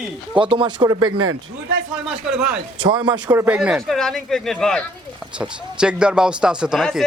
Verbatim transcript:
কত মাস করে প্রেগন্যান্ট? দুইটাই ছয় মাস করে ভাই। ছয় মাস করে প্রেগন্যান্ট, রানিং প্রেগন্যান্ট ভাই। আচ্ছা আচ্ছা, চেক দেওয়ার ব্যবস্থা আছে তো নাকি?